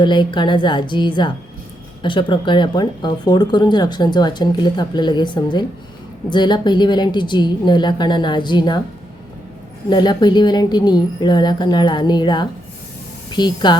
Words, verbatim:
Like कानाजा जी जा अशा प्रकारे आपण फोल्ड करून जर अक्षरांचं वाचन केलं तर आपल्याला लगेच समजेल. जला पहिली वेलांटी जी, नला काना ना जीना, नला पहिली वेलांटी नी, ळला काना ळा निळा, फी का,